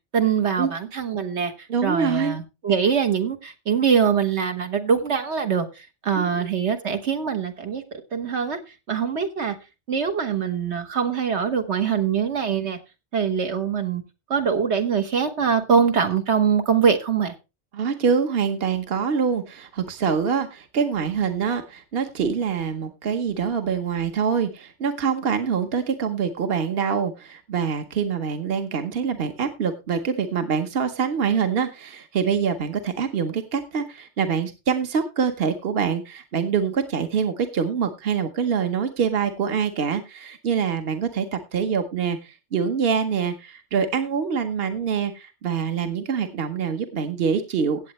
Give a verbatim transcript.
Tin vào Ừm. bản thân mình nè, Đúng rồi, rồi. à, nghĩ là những những điều mà mình làm là nó đúng đắn là được, ờ, Ừm. thì nó sẽ khiến mình là cảm giác tự tin hơn á. Mà hông biết là nếu mà mình, ờ, không thay đổi được ngoại hình như thế này nè, thì liệu mình có đủ để người khác, ơ, tôn trọng trong công việc hông bạn? Có chứ, hoàn toàn có luôn. Thực sự á, cái ngoại hình á, nó chỉ là một cái gì đó ở bề ngoài thôi, nó không có ảnh hưởng tới cái công việc của bạn đâu. Và khi mà bạn đang cảm thấy là bạn áp lực về cái việc mà bạn so sánh ngoại hình á, thì bây giờ bạn có thể áp dụng cái cách á, là bạn chăm sóc cơ thể của bạn. Bạn đừng có chạy theo một cái chuẩn mực hay là một cái lời nói chê bai của ai cả. Như là bạn có thể tập thể dục nè, dưỡng da nè, rồi ăn uống lành mạnh nè, và làm những cái hoạt động nào giúp bạn dễ chịu.